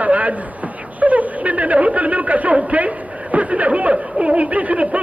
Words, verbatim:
Salade. Meu, meu, meu, meu, meu cachorro quente. Você me arruma um, um bife no pão.